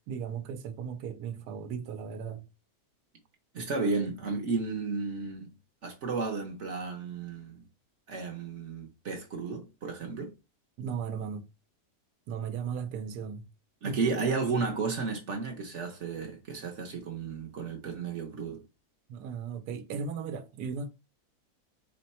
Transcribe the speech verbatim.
Digamos que ese es como que mi favorito, la verdad. Está bien. Am- y, mm, ¿has probado en plan em, pez crudo, por ejemplo? No, hermano, no me llama la atención. Aquí hay alguna cosa en España que se hace, que se hace así con, con el pez medio crudo. Ah, ok. Hermano, mira, y una